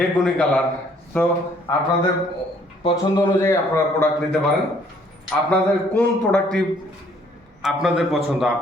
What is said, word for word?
বেগুনি কালার। তো আপনাদের পছন্দ অনুযায়ী আপনারা প্রোডাক্ট নিতে পারেন। আপনাদের কোন প্রোডাক্টটি আপনাদের পছন্দ